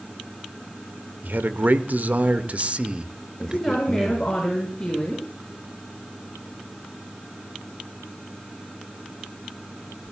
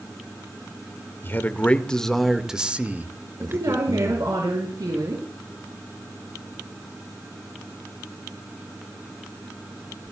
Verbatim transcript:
He had a great desire to see and to get known. Not a man of honor and feeling.